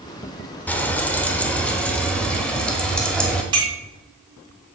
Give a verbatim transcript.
(no speech)